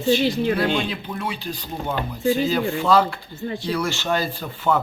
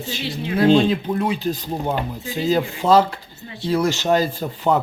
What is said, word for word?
Це різні речі. Не маніпулюйте словами. Це, Це є факт і лишається фактом.